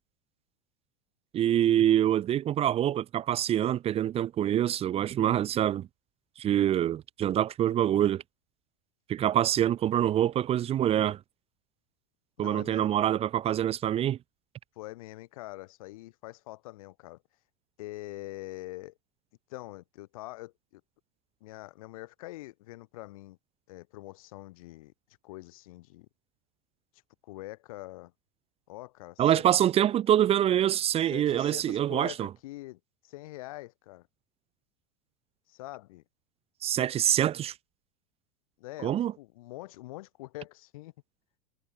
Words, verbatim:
E eu odeio comprar roupa, ficar passeando, perdendo tempo com isso. Eu gosto mais, sabe, de, de andar com os meus bagulhos. Ficar passeando, comprando roupa é coisa de mulher. Como eu Não, não é tenho mesmo. namorada pra ficar fazendo isso pra mim. Pô, é mesmo, hein, cara. Isso aí faz falta mesmo, cara. É, Então, eu tá, eu- eu- minha, minha mulher fica aí vendo pra mim é, promoção de, de coisa assim, de tipo cueca. Ó, cara, Elas cem passam o tempo todo vendo isso, sem, e elas se, setecentas cuecas gostam. aqui, cem reais, cara. Sabe? Setecentos. É, Como? tipo, um monte, um monte de cueca assim.